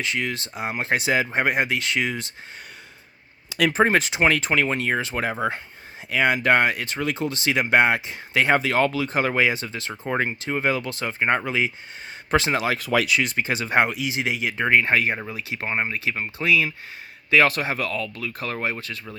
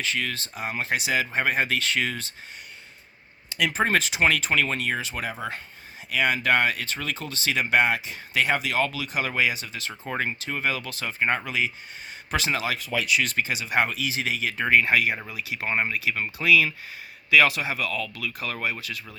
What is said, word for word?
issues. Um, like I said, we haven't had these shoes in pretty much twenty, twenty-one years, whatever. And uh, it's really cool to see them back. They have the all blue colorway as of this recording, too, available. So if you're not really a person that likes white shoes because of how easy they get dirty and how you got to really keep on them to keep them clean, they also have an all blue colorway, which is really